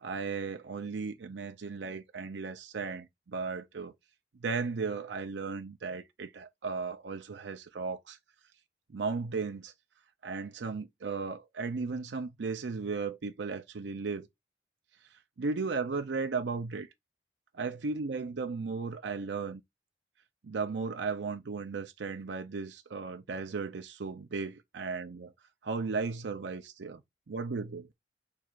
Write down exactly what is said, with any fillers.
I only imagine like endless sand, but uh, then there I learned that it uh, also has rocks, mountains, and some uh, and even some places where people actually live. Did you ever read about it? I feel like the more I learn, the more I want to understand why this uh, desert is so big and how life survives there. What do you think?